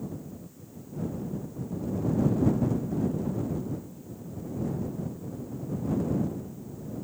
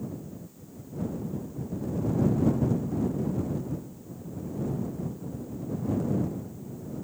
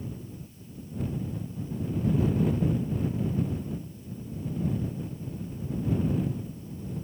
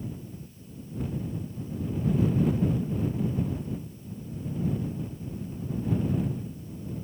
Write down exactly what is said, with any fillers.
(no speech)